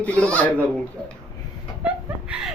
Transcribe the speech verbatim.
तिकडे बाहेर जाऊन